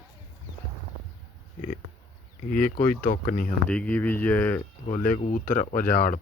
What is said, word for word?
ਇਹ ਕੋਈ ਤੁੱਕ ਨਹੀਂ ਹੁੰਦੀ ਗੀ ਵੀ ਜੇ ਬੋਲੇ ਕਬੂਤਰ ਉਜਾੜ